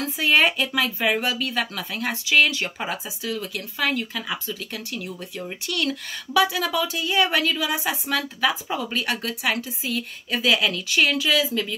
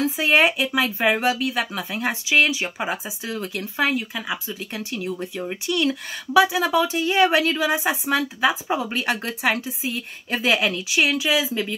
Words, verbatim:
once a year, it might very well be that nothing has changed. Your products are still working fine. You can absolutely continue with your routine. But in about a year, when you do an assessment, that's probably a good time to see if there are any changes. Maybe you